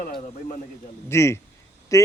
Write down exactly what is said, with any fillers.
ਲੱਗਦਾ ਬਈ ਮੰਨ ਕੇ ਚੱਲ ਜੀ।